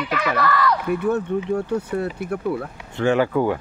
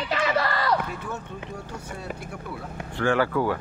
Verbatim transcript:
tujuh ratus tujuh ratus tiga puluh lah. Sudah laku ah?